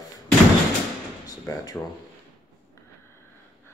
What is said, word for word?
It's a bat troll.